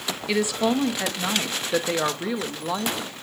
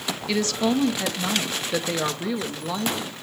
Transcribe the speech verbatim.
It is only at night that they are really lively.